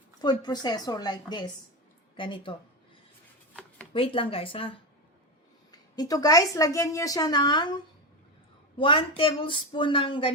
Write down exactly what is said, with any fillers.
food processor like this. Ganito. Wait lang guys ha. Ito guys, lagyan niyo siya ng one tablespoon ng ganito.